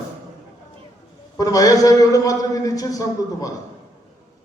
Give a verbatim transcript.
पण भैयासाहेब एवढं मात्र मी निश्चित सांगतो तुम्हाला,